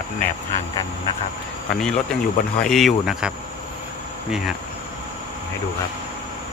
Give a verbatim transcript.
แหนบห่างกันนะครับตอนนี้รถยังอยู่บนฮอยอยู่นะครับนี่ฮะให้ดูครับ